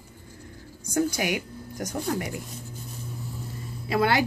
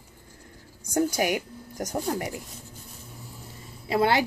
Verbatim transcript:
some tape. Just hold on, baby. And when I